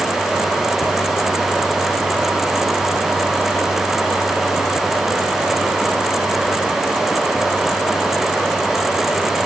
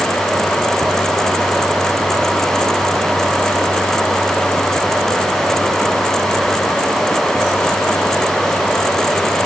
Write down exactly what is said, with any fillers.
(no speech)